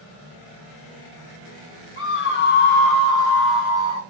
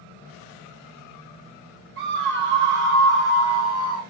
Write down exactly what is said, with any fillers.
(no speech)